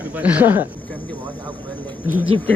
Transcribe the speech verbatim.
jeep